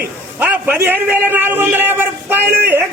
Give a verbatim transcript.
పదిహేను వేల నాలుగు వందల యాభై రూపాయలు